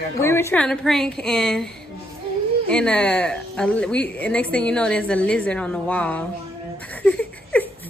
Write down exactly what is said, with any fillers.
We were trying to prank and and uh, a, we and next thing you know, there's a lizard on the wall.